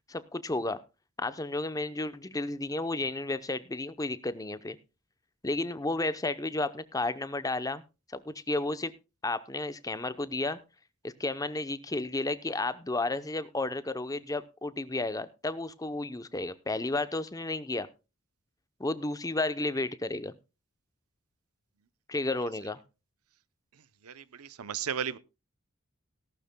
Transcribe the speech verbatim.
सब कुछ होगा। आप समझोगे मैंने जो डिटेल्स दी हैं वो जेन्युइन वेबसाइट पे दी हैं, कोई दिक्कत नहीं है फिर। लेकिन वो वेबसाइट पे जो आपने कार्ड नंबर डाला, सब कुछ किया, वो सिर्फ आपने स्कैमर को दिया। स्कैमर ने ये खेल खेला कि आप दोबारा से जब ऑर्डर करोगे, जब ओटीपी आएगा तब उसको वो यूज करेगा। पहली बार तो उसने नहीं किया, वो दूसरी बार के लिए वेट करेगा ट्रिगर होने का। यार ये बड़ी समस्या वाली